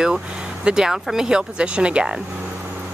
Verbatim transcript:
the down from the heel position again.